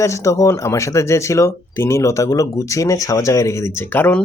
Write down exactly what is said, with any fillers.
তখন আমার সাথে যে ছিল তিনি লতাগুলো গুছিয়ে এনে ছাওয়া জায়গায় রেখে দিচ্ছে, কারণ